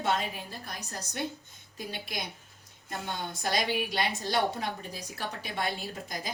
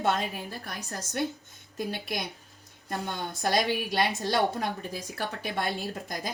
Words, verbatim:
ಬಾಣಲೆಯಿಂದ ಕಾಯಿ ಸಾಸಿವೆ ತಿನ್ನಕ್ಕೆ ನಮ್ಮ ಸಲೈವರಿ ಗ್ಲ್ಯಾಂಡ್ಸ್ ಎಲ್ಲ ಓಪನ್ ಆಗಿಬಿಟ್ಟಿದೆ, ಸಿಕ್ಕಾಪಟ್ಟೆ ಬಾಯಲ್ಲಿ ನೀರು ಬರ್ತಾ ಇದೆ.